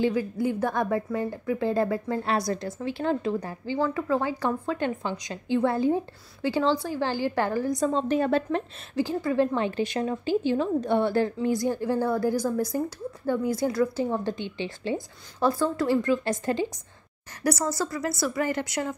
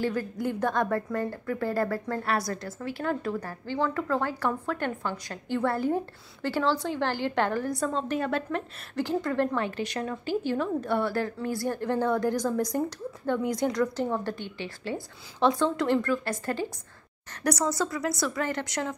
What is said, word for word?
leave it, leave the abutment, prepared abutment as it is. No, we cannot do that. We want to provide comfort and function. Evaluate. We can also evaluate parallelism of the abutment. We can prevent migration of teeth. You know, uh, the mesial, when uh, there is a missing tooth, the mesial drifting of the teeth takes place. Also to improve aesthetics. This also prevents supra-eruption of